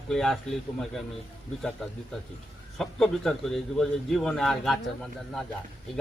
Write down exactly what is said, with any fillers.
আসলে তোমাকে আমি বিচারটা দিতেছি, সত্য বিচার করে জীবনে আর গাছের মধ্যে না যায়।